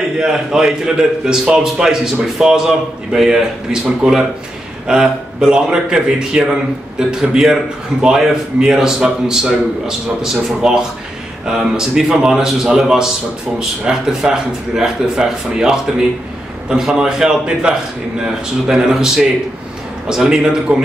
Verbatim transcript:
Ja, nou het julle dit, dis Farm Space hier so by FASA, hier by uh, Dries van Kolle. Uh, belangrike wetgewing, dit gebeur baie meer as wat ons sou, as ons wat ons sou verwag. Um, as dit nie van manne soos hulle was, wat vir ons regte veg en vir die regte veg van die jagter nie, dan gaan daai geld net weg. En uh, soos wat hy nou gesê het, as hulle nie in te kom